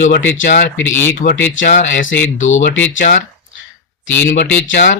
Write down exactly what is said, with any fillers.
दो बटे चार, फिर एक बटे चार, ऐसे दो बटे चार, तीन बटे चार